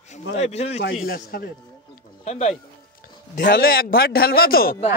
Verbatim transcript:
ভাই ভিতরে দিচ্ছি গ্লাস খাবে ভাই ঢালে এক ভাত ঢালবা তো